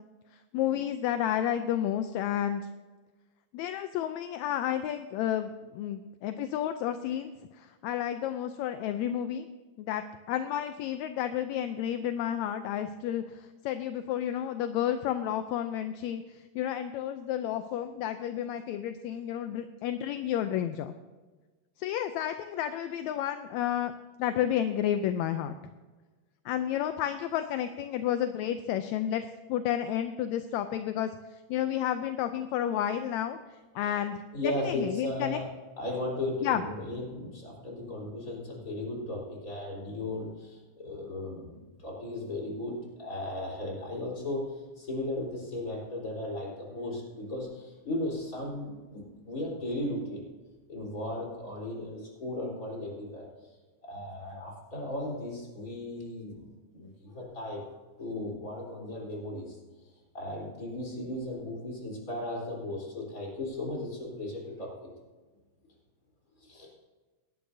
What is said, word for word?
movies that I like the most. And there are so many, uh, I think, uh, mm, episodes or scenes I like the most for every movie. That and my favorite that will be engraved in my heart. I still said you before, you know, the girl from law firm when she, you know, enters the law firm. That will be my favorite scene. You know, dr- entering your dream job. So yes, I think that will be the one uh, that will be engraved in my heart. And you know, thank you for connecting. It was a great session. Let's put an end to this topic because you know we have been talking for a while now, and Yeah, definitely it's we'll connect. uh, I want to Yeah, in after the conversation. It's a very good topic, and your uh, topic is very good. Uh, and I also similar with the same actor that I like the most because you know some we have daily routine in work or in, in school or college everywhere. Uh, after all this, we give a time to work on their memories and T V series and movies inspire us the most. So thank you so much. It's a pleasure to talk with you.